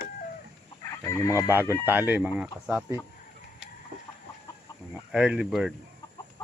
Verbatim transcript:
Yan yung mga bagong tali, mga kasapi, mga early bird.